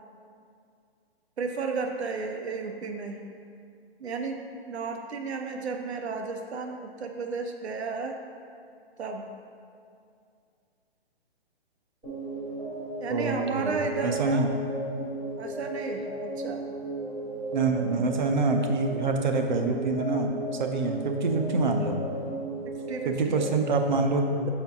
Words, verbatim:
Prefer करता है UP में, यानी नॉर्थ इंडिया में जब मैं राजस्थान उत्तर प्रदेश गया तब, यानी हमारा इधर ऐसा नहीं ऐसा नहीं। अच्छा ना ना ऐसा है ना कि हर तरह का यूपी में ना सभी हैं, फिफ्टी फिफ्टी मान लो, फिफ्टी फिफ्टी परसेंट आप मान लो